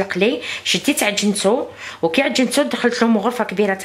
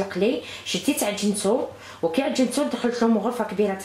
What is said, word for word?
قلي شديت عجنته وكي عجنته دخلت له مغرفه كبيره